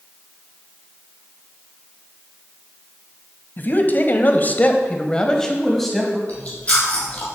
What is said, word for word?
If you had taken another step, Peter Rabbit, you would have stepped